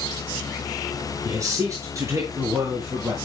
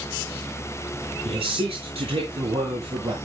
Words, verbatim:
He has ceased to take the world for granted.